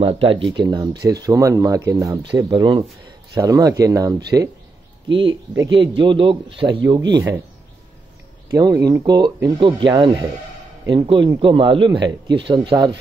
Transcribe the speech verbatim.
माता जी के नाम से, सुमन माँ के नाम से, वरुण शर्मा के नाम से, कि देखिए जो लोग सहयोगी हैं, क्यों इनको इनको ज्ञान है, इनको इनको मालूम है कि संसार